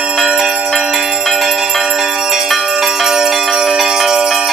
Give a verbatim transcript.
(no speech)